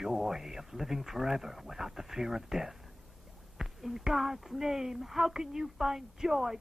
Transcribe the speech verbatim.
joy of living forever without the fear of death. In God's name, how can you find joy